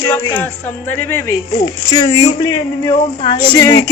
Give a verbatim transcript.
Chérie. Chérie. Chérie.